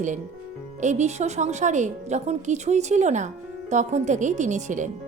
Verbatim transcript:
ছিলেন। এই বিশ্ব সংসারে যখন কিছুই ছিল না, তখন থেকেই তিনি ছিলেন।